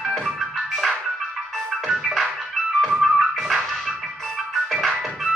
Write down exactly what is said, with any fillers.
(no speech)